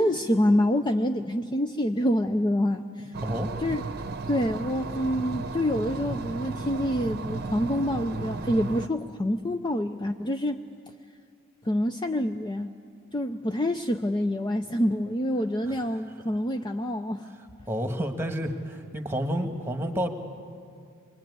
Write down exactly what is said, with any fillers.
喜欢吧，我感觉得看天气。对我来说的话，哦，就是对我，嗯，就有的时候，比如说天气比如狂风暴雨啊，也不是说狂风暴雨吧，就是可能下着雨，就是不太适合在野外散步，因为我觉得那样可能会感冒。哦，但是你狂风狂风暴